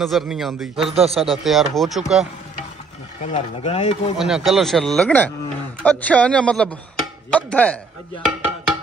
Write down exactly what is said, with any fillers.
नजर नहीं आती। जरदा साडा तैयार हो चुका, कलर लगना है, कलर शर लगना है। अच्छा, मतलब अद्धा है।